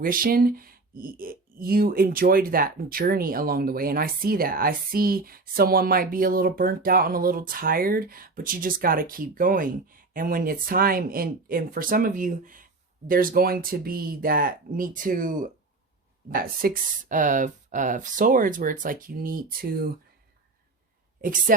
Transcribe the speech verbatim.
fruition, you enjoyed that journey along the way. And I see that. I see someone might be a little burnt out and a little tired, but you just got to keep going. And when it's time, and, and for some of you, there's going to be that me too, that six of, of swords where it's like you need to accept